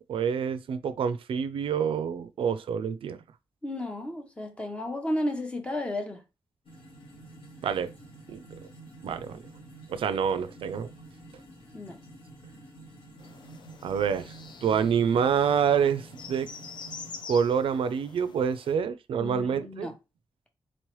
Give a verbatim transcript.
¿O es un poco anfibio o solo en tierra? No, o sea, está en agua cuando necesita beberla. Vale, vale, vale. O sea, no, no está en agua. No. A ver, ¿tu animal es de color amarillo? ¿Puede ser, normalmente? No.